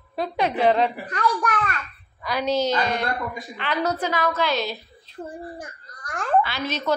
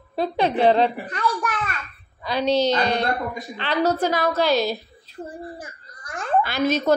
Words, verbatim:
पप्पा घरात आणि अनुचं नाव काय आहे? अन्वी कोण